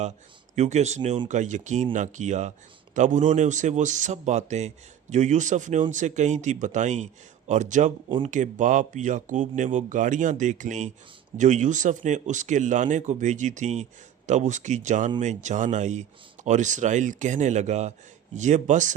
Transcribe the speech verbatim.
क्योंकि उसने उनका यकीन ना किया। तब उन्होंने उसे वो सब बातें जो यूसुफ ने उनसे कही थी बताईं। और जब उनके बाप याकूब ने वो गाड़ियाँ देख लीं जो यूसुफ ने उसके लाने को भेजी थीं, तब उसकी जान में जान आई और इसराइल कहने लगा, ये बस